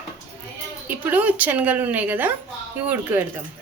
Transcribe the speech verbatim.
ఇప్పుడు శనగలు ఉన్నాయి కదా, ఇవి ఉడకబెడదాం.